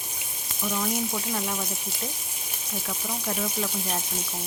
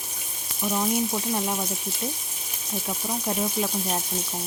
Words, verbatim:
ஒரு ஆனியன் போட்டு நல்லா வதக்கிட்டு அதுக்கப்புறம் கருவேப்பிலை கொஞ்சம் ஆட் பண்ணிக்கோங்க.